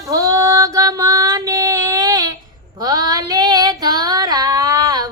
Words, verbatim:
ભોગ મને ભલે ધરા